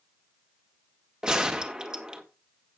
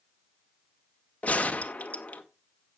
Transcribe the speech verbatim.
(no speech)